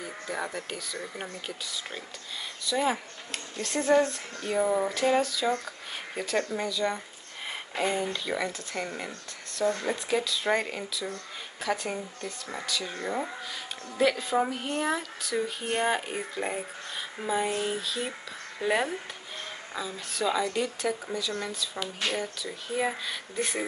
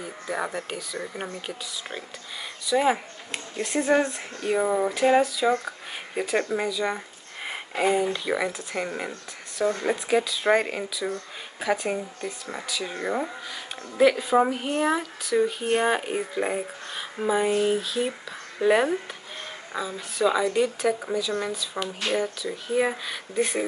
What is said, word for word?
the other day, so we're gonna make it straight. So yeah, your scissors, your tailor's chalk, your tape measure, and your entertainment. So let's get right into cutting this material. The, from here to here is like my hip length. Um, so I did take measurements from here to here. This is